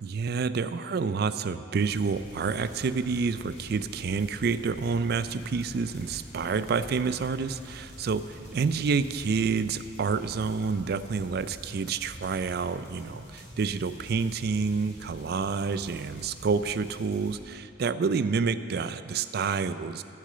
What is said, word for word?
Yeah, there are lots of visual art activities where kids can create their own masterpieces inspired by famous artists. So N G A Kids Art Zone definitely lets kids try out, you know, digital painting, collage, and sculpture tools that really mimic the, the styles